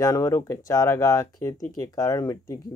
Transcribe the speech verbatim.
जानवरों के चारागाह खेती के कारण मिट्टी की